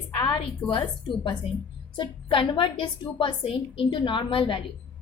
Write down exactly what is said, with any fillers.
R equals two percent. So convert this two percent into normal value.